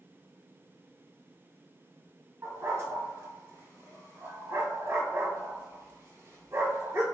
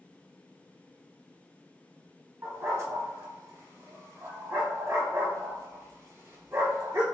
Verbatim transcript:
(no speech)